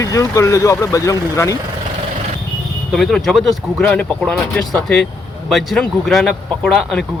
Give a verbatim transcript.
જરૂર કરી લેજો આપણે બજરંગ ઘૂઘરાની. તો મિત્રો જબરદસ્ત ઘૂઘરા અને પકોડાના ટેસ્ટ સાથે બજરંગ ઘૂઘરાના પકોડા અને ઘૂઘરા